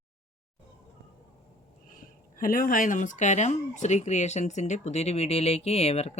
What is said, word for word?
Hello hi നമസ്കാരം. ശ്രീ ക്രിയേഷൻസിൻ്റെ പുതിയൊരു വീഡിയോയിലേക്ക് ഏവർക്കും